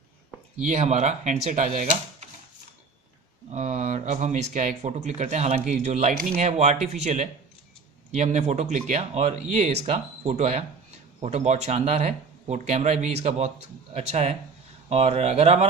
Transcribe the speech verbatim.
ये हमारा हैंडसेट आ जाएगा। और अब हम इसका एक फ़ोटो क्लिक करते हैं। हालांकि जो लाइटनिंग है वो आर्टिफिशियल है। ये हमने फ़ोटो क्लिक किया और ये इसका फ़ोटो आया। फ़ोटो बहुत शानदार है। फोटो कैमरा भी इसका बहुत अच्छा है। और अगर हमारा